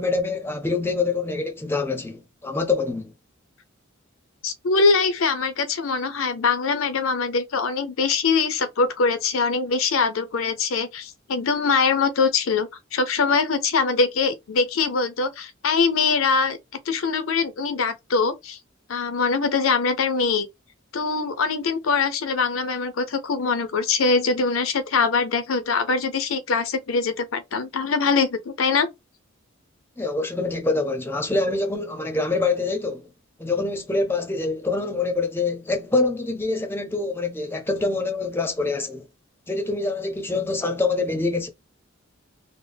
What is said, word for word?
ম্যাডামের বিরুদ্ধে ওদের কোনো নেগেটিভ চিন্তা ভাবনা ছিল, আমার তো মনে হয়। স্কুল লাইফে আমার কাছে মনে হয় বাংলা ম্যাডাম আমাদেরকে অনেক বেশি সাপোর্ট করেছে, অনেক বেশি আদর করেছে, একদম মায়ের মতো ছিল। সবসময় হচ্ছে আমাদেরকে দেখেই বলতো এই মেয়েরা, এত সুন্দর করে উনি ডাকতো, আহ মনে হতো যে আমরা তার মেয়ে। তো অনেকদিন পর আসলে বাংলা ম্যামের কথা খুব মনে পড়ছে, যদি ওনার সাথে আবার দেখা হতো, আবার যদি সেই ক্লাসে ফিরে যেতে পারতাম তাহলে ভালোই হতো, তাই না? হ্যাঁ, অবশ্যই তুমি ঠিক কথা বলছো। আসলে আমি যখন মানে গ্রামের বাড়িতে যাই, তো যখন আমি স্কুলের পাশ দিয়ে যাই, তখন আমার মনে করে যে একবার অন্তত গিয়ে সেখানে একটু মানে কি একটা দুটো মনে ক্লাস করে আসি। যদি তুমি জানো যে কিছু জন তো স্যার তো আমাদের বেরিয়ে গেছে,